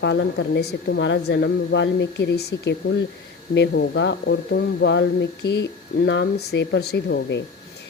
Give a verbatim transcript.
पालन करने से तुम्हारा जन्म वाल्मीकि ऋषि के कुल में होगा और तुम वाल्मीकि नाम से प्रसिद्ध होगे।